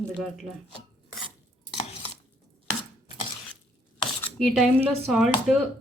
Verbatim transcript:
ఇదిగో అట్లా. ఈ టైంలో సాల్ట్